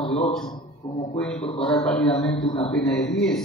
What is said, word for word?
de ocho, ¿cómo puede incorporar válidamente una pena de diez?